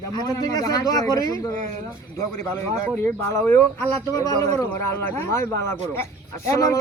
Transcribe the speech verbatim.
আচ্ছা ঠিক আছে দোয়া করি দোয়া করি ভালো হয় দোয়া করি ভালো হইও আল্লাহ তোমার ভালো করো আল্লাহ তোমায় ভালো করো।